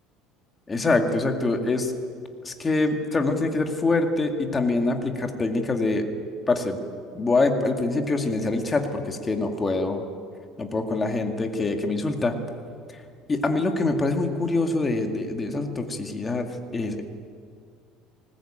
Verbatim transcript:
Exacto, exacto. Es, es que, claro, uno tiene que ser fuerte y también aplicar técnicas de, parce, voy a, al principio silenciar el chat porque es que no puedo, no puedo con la gente que, que me insulta. Y a mí lo que me parece muy curioso de, de, de esa toxicidad es